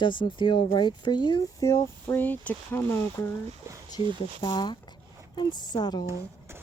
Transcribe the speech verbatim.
doesn't feel right for you, feel free to come over to the back and settle